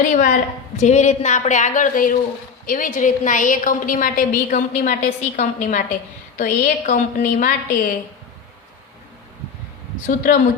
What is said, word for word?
ફરીવાર જેવી રીતના આપણે આગળ કર્યું એવી જ રીતના એ કંપની માટે, બી કંપની માટે, સી કંપની માટે. તો એ કંપની માટે સૂત્ર